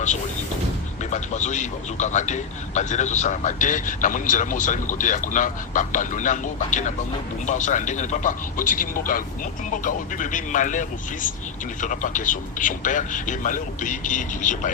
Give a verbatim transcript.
mais batu bazoi bazuka ngate bazere zo sala mate na moni nzela mo sala mikote ya kuna babandonango bakena bango bumba osala ndenge papa otiki mboka mboka o bibe malheur au fils qui ne fera pas que son, son père et malheur au pays qui est dirigé par